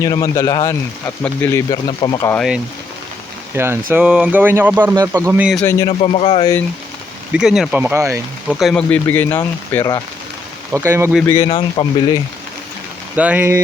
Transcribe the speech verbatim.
nyo naman dalahan at mag-deliver ng pamakain. Yan. So, ang gawin nyo ka-farmer, pag humingi sa inyo ng pamakain, bigyan nyo ng pamakain. Huwag kayo magbibigay ng pera. Huwag kayo magbibigay ng pambili. Dahil